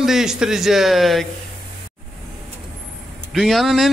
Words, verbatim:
değiştirecek. Dünyanın en